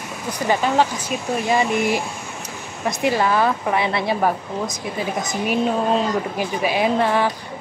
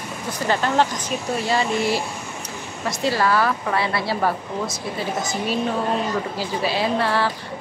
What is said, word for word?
Terus datanglah ke situ ya, di pastilah pelayanannya bagus gitu, dikasih minum, duduknya juga enak.